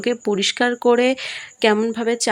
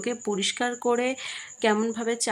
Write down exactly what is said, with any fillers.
ওকে পরিষ্কার করে কেমনভাবে